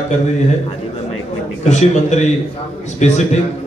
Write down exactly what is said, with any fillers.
कर रही है कृषि मंत्री स्पेसिफिक